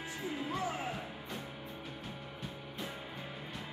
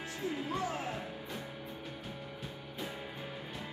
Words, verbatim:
to run.